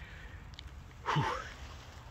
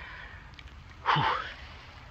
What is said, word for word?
Whew.